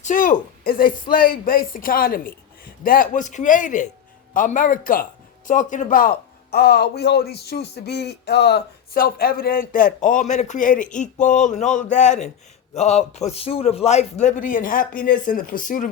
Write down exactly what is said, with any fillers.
Two is a slave-based economy that was created. America, talking about uh, we hold these truths to be uh, self-evident, that all men are created equal and all of that, and uh, pursuit of life, liberty, and happiness, and the pursuit of